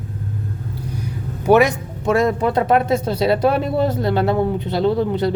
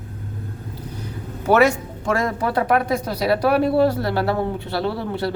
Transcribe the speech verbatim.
Por, es, por, por otra parte, esto será todo, amigos. Les mandamos muchos saludos, muchas